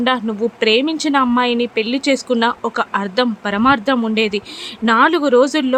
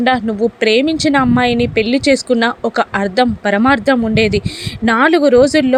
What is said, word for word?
నువ్వు ప్రేమించిన అమ్మాయిని పెళ్లి చేసుకున్న ఒక అర్థం పరమార్థం ఉండేది. నాలుగు రోజుల్లో